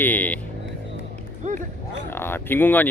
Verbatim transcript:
아, 빈 공간이